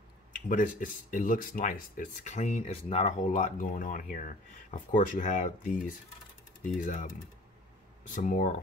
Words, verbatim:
but it's, it's it looks nice. It's clean. It's not a whole lot going on here. Of course, you have these these um some more